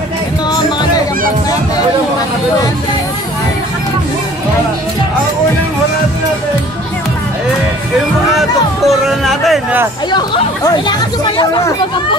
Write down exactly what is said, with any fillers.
Ito, mga nagampag natin. Ang unang harap natin. Eh, yung mga doktora natin. Ayoko! Kailangan sumayaw.